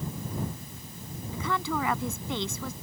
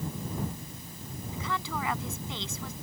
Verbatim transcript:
The contour of his face was